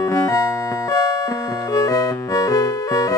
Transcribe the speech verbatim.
(no speech)